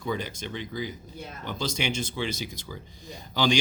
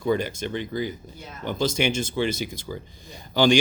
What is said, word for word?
squared x. Everybody agree? Yeah. one plus tangent squared is secant squared. Yeah. On the